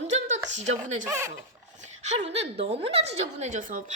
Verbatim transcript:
점점 더 지저분해졌어. 하루는 너무나 지저분해져서